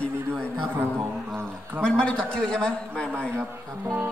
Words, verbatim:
ที่นี้ด้วยนะครับผมไม่ไม่รู้จักชื่อใช่ไหมไม่ไม่ครับ